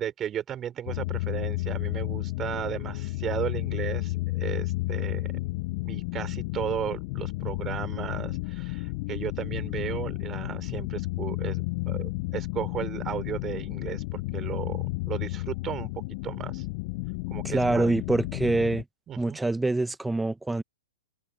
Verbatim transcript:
de que yo también tengo esa preferencia. A mí me gusta demasiado el inglés, este, y casi todos los programas que yo también veo, la, siempre esco, es, escojo el audio de inglés porque lo, lo disfruto un poquito más. Como que claro, es más... y porque uh-huh. muchas veces como cuando